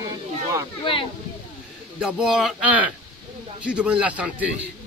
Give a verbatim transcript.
Ouais. D'abord, un, qui demande la santé.